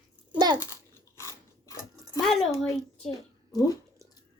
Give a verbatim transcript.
দেখ ভালো হয়েছে।